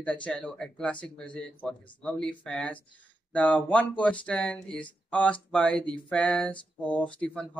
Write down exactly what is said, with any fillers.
the cello and classic music for his lovely fans. The one question is asked by the fans of Stephen